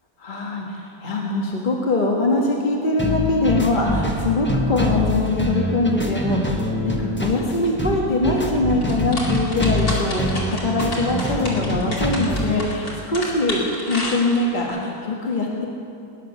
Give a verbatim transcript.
はい。いや、もうすごくお話聞いてるだけで、まあ、すごくこう真面目に取り組んでても、なんかお休み取れてないんじゃないかなっていうくらいこう働いてらっしゃるのが分かるので、少しほんとになんか、あ、よくやって